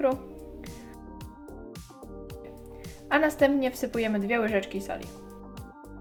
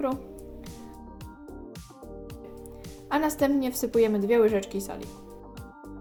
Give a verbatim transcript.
A następnie wsypujemy dwie łyżeczki soli.